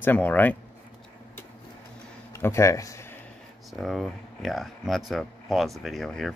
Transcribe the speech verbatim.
I'm all right. Okay, so yeah, I'm about to pause the video here